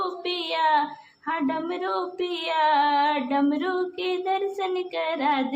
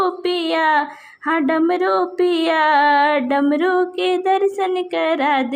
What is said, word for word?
पिया हाँ डमरू पिया डमरू के दर्शन करा दे।